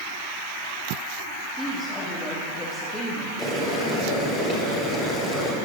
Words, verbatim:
These are the right clips of